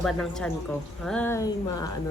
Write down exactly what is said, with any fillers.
Ba ng tiyan ko. Ay, maano